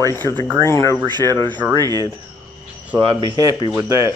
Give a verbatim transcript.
Because the green overshadows the red. So I'd be happy with that.